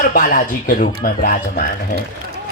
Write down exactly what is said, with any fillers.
बालाजी के रूप में विराजमान है।